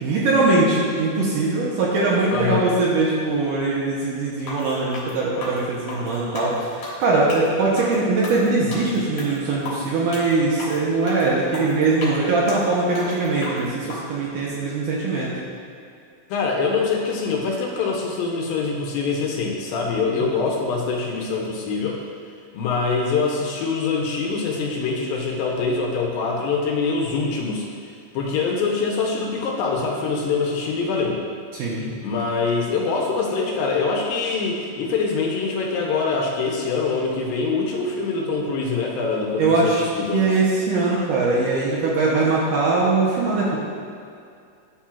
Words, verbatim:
literalmente impossível, só que era muito legal você ver, tipo, ele se desenrolando, tipo, da protagonista desenrolando e tal. Cara, pode ser que ainda existe esse filme de Missão Impossível, mas não é aquele mesmo, aquela forma que era antigamente, não sei se você também tem esse mesmo sentimento. Cara, eu não sei, porque assim, faz tempo que eu não assisto as Missões Impossíveis recentes, sabe? Eu, eu gosto bastante de Missão Impossível, mas eu assisti os antigos recentemente, eu assisti até o três ou até o quatro, e eu terminei os últimos. Porque antes eu tinha só assistido picotado, sabe? Fui no cinema assistindo e valeu. Sim. Mas eu gosto bastante, cara. Eu acho que, infelizmente, a gente vai ter agora, acho que esse ano, ano que vem, o último filme do Tom Cruise, né, cara? Eu acho que é esse ano, cara. E aí vai, vai matar no final, né?